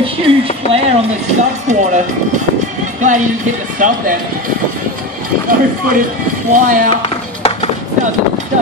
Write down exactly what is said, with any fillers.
A huge flare on the stunt quarter. Glad he didn't hit the sub then. No footed, fly out. Doesn't.